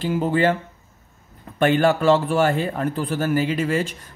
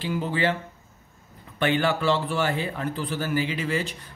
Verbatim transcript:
Working बघूया. पहिला clock जो आहे आणि तो सुद्धा निगेटिव्ह एज